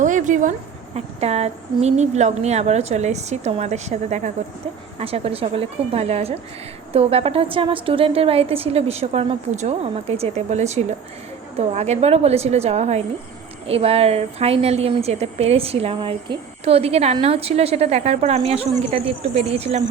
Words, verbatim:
Hello everyone, একটা mini blog নিয়ে আবারও চলে এসেছি তোমাদের সাথে দেখা করতে। আশা করি সকলে খুব ভালো আছো। তো ব্যাপারটা হচ্ছে, আমার স্টুডেন্টের বাড়িতে ছিল বিশ্বকর্মা পুজো, আমাকে যেতে বলেছিল। তো আগেরবারও বলেছিল, যাওয়া হয়নি। এবার ফাইনালি আমি যেতে পেরেছিলাম আর কি। তো ওদিকে রান্না হচ্ছিলো, সেটা দেখার পর আমি আর সঙ্গীতা দিয়ে একটু বেরিয়েছিলাম